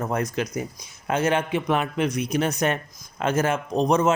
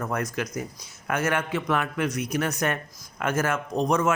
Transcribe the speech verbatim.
Survive करते हैं। अगर आपके प्लांट में वीकनेस है, अगर आप ओवर